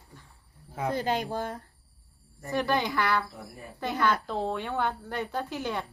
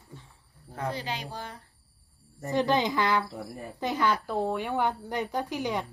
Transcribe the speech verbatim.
ซื้อได้บ่ซื้อได้หาได้หาโตยังว่าได้แต่ที่แรก